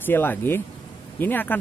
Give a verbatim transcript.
lagi, ini akan